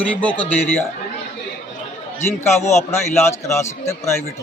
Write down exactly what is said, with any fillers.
गरीबों को दे दिया जिनका वो अपना इलाज करा सकते प्राइवेट।